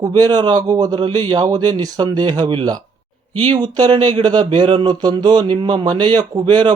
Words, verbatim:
ಕುಬೇರರಾಗುವುದರಲ್ಲಿ ಯಾವುದೇ ನಿಸ್ಸಂದೇಹವಿಲ್ಲ. ಈ ಉತ್ತರಣೆ ಗಿಡದ ಬೇರನ್ನು ತಂದು ನಿಮ್ಮ ಮನೆಯ ಕುಬೇರ